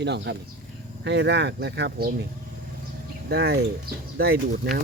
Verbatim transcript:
พี่น้องครับให้รากนะครับผมนี่ได้ได้ดูดน้ำ